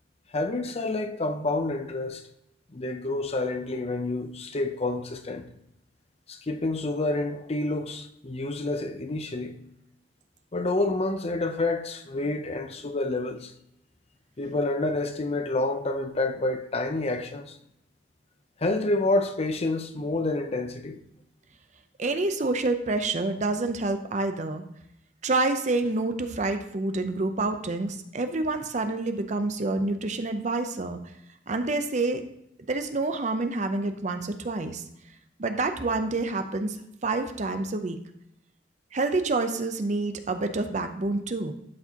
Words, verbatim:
Habits are like compound interest. They grow silently when you stay consistent. Skipping sugar in tea looks useless initially, but over months it affects weight and sugar levels. People underestimate long term impact by tiny actions. Health rewards patience more than intensity. Any social pressure doesn't help either. Try saying no to fried food in group outings. Everyone suddenly becomes your nutrition advisor, and they say there is no harm in having it once or twice. But that one day happens five times a week. Healthy choices need a bit of backbone too.